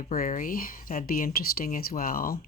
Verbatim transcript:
library. That'd be interesting as well.